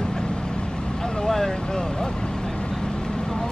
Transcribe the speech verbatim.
I don't know why they're in the middle of it.